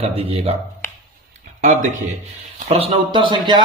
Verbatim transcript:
कर दीजिएगा। अब देखिए प्रश्न उत्तर संख्या